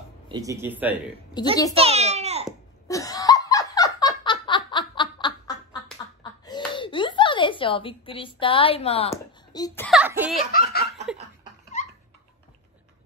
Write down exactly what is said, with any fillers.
行き来スタイル。行き来スタイル。嘘でしょ、びっくりした、今。痛い。